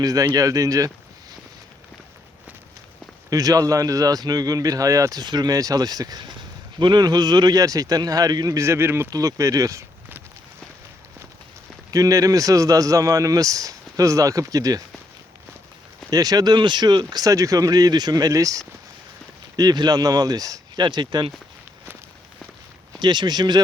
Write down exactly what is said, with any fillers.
Bizden geldiğince Yüce Allah'ın rızasına uygun bir hayatı sürmeye çalıştık. Bunun huzuru gerçekten her gün bize bir mutluluk veriyor. Günlerimiz hızla, zamanımız hızla akıp gidiyor. Yaşadığımız şu kısacık ömrü iyi düşünmeliyiz. İyi planlamalıyız. Gerçekten geçmişimize